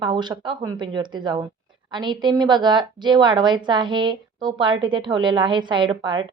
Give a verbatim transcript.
पाहू शकता होम पेजवरती जाऊन. आणि इथे मी बघा जे वाढवायचं आहे तो पार्ट इथे ठेवलेला आहे, साईड पार्ट.